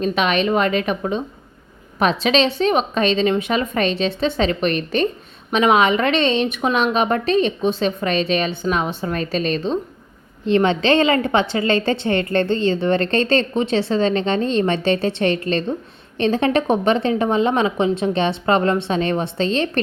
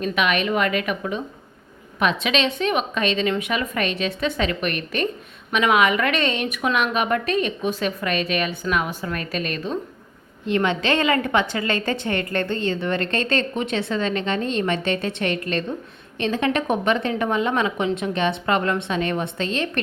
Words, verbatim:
ఇంత ఆయిల్ వాడేటప్పుడు పచ్చడి వేసి ఒక ఐదు నిమిషాలు ఫ్రై చేస్తే సరిపోయిద్ది. మనం ఆల్రెడీ వేయించుకున్నాం కాబట్టి ఎక్కువసేపు ఫ్రై చేయాల్సిన అవసరం అయితే లేదు. ఈ మధ్య ఇలాంటి పచ్చళ్ళు అయితే చేయట్లేదు. ఇదివరకు అయితే ఎక్కువ చేసేదాన్ని కానీ ఈ మధ్య అయితే చేయట్లేదు. ఎందుకంటే కొబ్బరి తినడం వల్ల మనకు కొంచెం గ్యాస్ ప్రాబ్లమ్స్ అనేవి వస్తాయి.